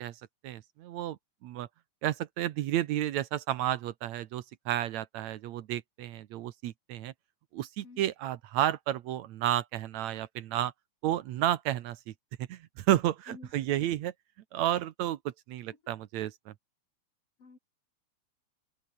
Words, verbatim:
कह सकते हैं इसमें वो म कह सकते हैं धीरे-धीरे जैसा समाज होता है, जो सिखाया जाता है, जो वो देखते हैं, जो वो सीखते हैं, उसी हुँ। के आधार पर वो ना कहना या फिर ना को ना कहना सीखते हैं। हुँ। तो यही है और तो कुछ नहीं लगता मुझे इसमें। हुँ।